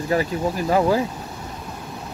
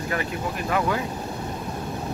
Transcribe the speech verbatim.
You gotta keep walking that way.